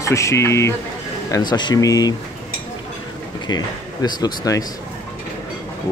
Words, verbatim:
sushi and sashimi. Okay, this looks nice.